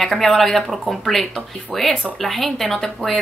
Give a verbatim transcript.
Me ha cambiado la vida por completo y fue eso. La gente no te puede